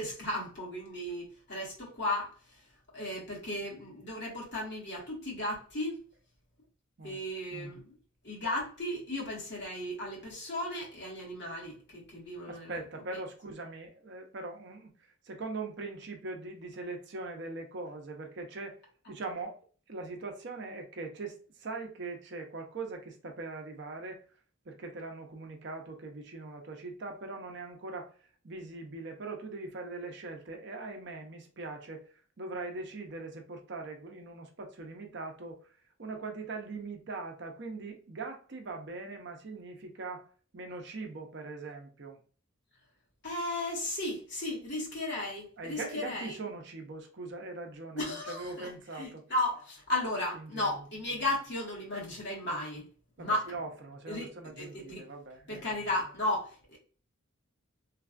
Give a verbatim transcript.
scampo, quindi resto qua eh, perché dovrei portarmi via tutti i gatti e mm. i gatti, io penserei alle persone e agli animali che, che vivono. Aspetta, però scusami, eh, però un, secondo un principio di, di selezione delle cose, perché c'è, diciamo, la situazione è che sai che c'è qualcosa che sta per arrivare perché te l'hanno comunicato che è vicino alla tua città, però non è ancora visibile, però tu devi fare delle scelte e ahimè, mi spiace, dovrai decidere se portare in uno spazio limitato una quantità limitata, quindi gatti va bene, ma significa meno cibo, per esempio. Eh sì, sì, rischierei, ah, rischierei. I gatti sono cibo, scusa, hai ragione, non ci avevo pensato. No, allora, quindi, no, i miei gatti io non li mangerei mai. Ma si offrono, se ri- persona gentile, vabbè. Per carità, no,